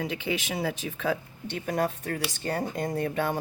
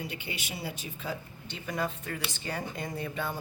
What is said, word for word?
indication that you've cut deep enough through the skin in the abdominal